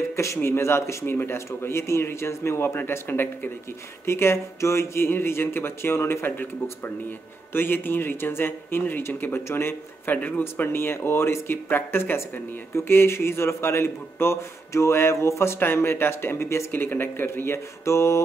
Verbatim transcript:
कश्मीर में, आज़ाद कश्मीर में टेस्ट होगा। ये तीन रीजन्स में वो अपना टेस्ट कंडक्ट करेगी, ठीक है। जो ये इन रीजन के बच्चे हैं उन्होंने फेडरल की बुक्स पढ़नी है, तो ये तीन रीजन्स हैं, इन रीजन के बच्चों ने फेडरल की बुक्स पढ़नी है और इसकी प्रैक्टिस कैसे करनी है, क्योंकि शहीद जुल्फ़िकार अली भुट्टो जो है वो फर्स्ट टाइम में test M B B S के लिए कंडक्ट कर रही है, तो